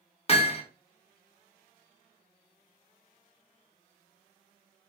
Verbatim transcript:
(no speech)